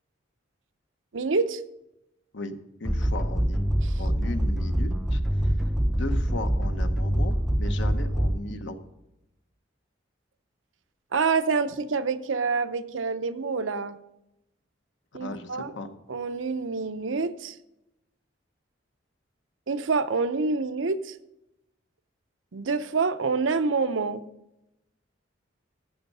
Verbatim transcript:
Minute? Oui, une fois en, une- en une minute, deux fois en un moment, mais jamais en mille ans. Ah, c'est un truc avec, euh, avec euh, les mots là. Une Ah, je sais fois pas. en une minute. Une fois en une minute. Deux fois en un moment.